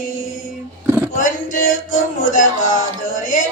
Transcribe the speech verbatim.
ஒன்றுக்கும் உதவாதோர்